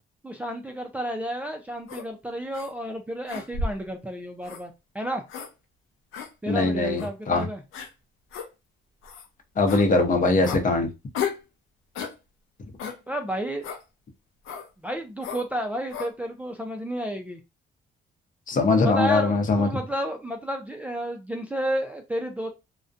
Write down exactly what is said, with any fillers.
तू शांति करता रह जाएगा, शांति करता रहियो और फिर ऐसे ही कांड करता रहियो बार बार, है ना? तेरा नहीं नहीं हिसाब किताब है। अब नहीं करूंगा भाई ऐसे कांड। भाई भाई दुख होता है भाई, ते, तेरे को समझ नहीं आएगी। समझ रहा हूँ यार मैं, समझ मतलब मतलब जिनसे तेरी दोस्त